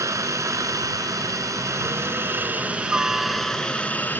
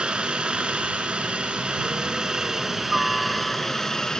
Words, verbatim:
(no speech)